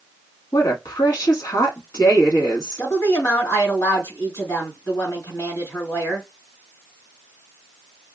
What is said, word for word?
What a precious hot day it is. Double the amount I had allowed to each of them, the woman commanded her lawyer.